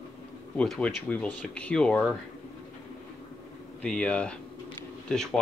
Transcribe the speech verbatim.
with which we will secure the uh, dishwasher